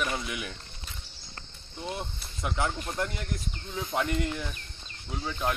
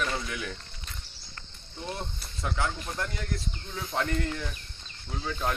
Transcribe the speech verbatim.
हम ले लें तो सरकार को पता नहीं है कि स्कूल में पानी नहीं है, स्कूल में